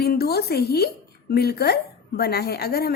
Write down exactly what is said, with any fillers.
बिंदुओं से ही मिलकर बना है। अगर हम